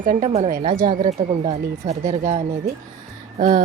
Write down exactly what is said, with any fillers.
ఎందుకంటే మనం ఎలా జాగ్రత్తగా ఉండాలి ఫర్దర్గా అనేది